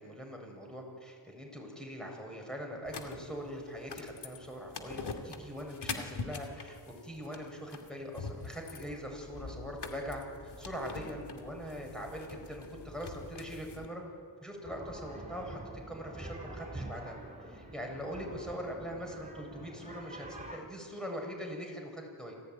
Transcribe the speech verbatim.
ملمة بالموضوع، لإن أنتِ قُلتِ لي العفوية، فعلًا أنا أجمل الصور اللي في حياتي خدتها بصور عفوية، وبتيجي وأنا مش حاسب لها، وبتيجي وأنا مش واخد بالي أصلًا. أنا خدت جايزة في صورة صوّرت بجعة، صورة عادية وأنا تعبان جدًا وكنت خلاص هابتدي أشيل الكاميرا، فشُفت لقطة صوّرتها وحطيت الكاميرا في الشنطة ما خدتش بعدها. يعني لو أقول لِك مصوّر قبلها مثلًا تلتمية صورة مش هتصدقي، دي الصورة الوحيدة اللي نجحت وخدت جوايز.